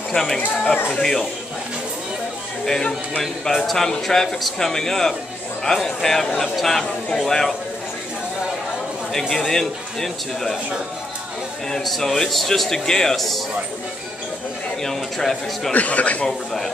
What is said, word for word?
coming up the hill. And when by the time the traffic's coming up, I don't have enough time to pull out and get in into that. Sure. And so it's just a guess, you know, when traffic's going to come up over that.